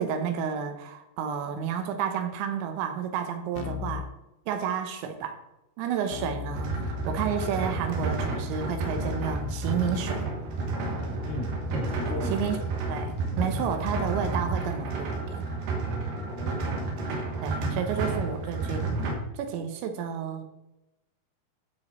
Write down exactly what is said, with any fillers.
的那个呃，你要做大酱汤的话，或者大酱锅的话，要加水吧。那那个水呢，我看一些韩国的厨师会推荐用洗米水。嗯，洗米水，对，没错，它的味道会更浓郁一点。对，所以这就是我最近自己试着